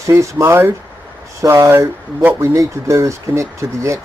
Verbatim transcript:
S I S mode. So what we need to do is connect to the